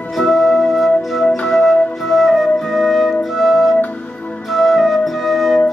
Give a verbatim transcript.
(no speech)